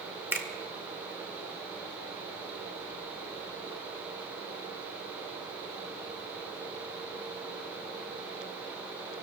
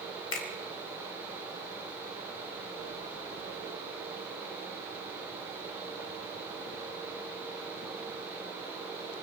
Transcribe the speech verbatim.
(no speech)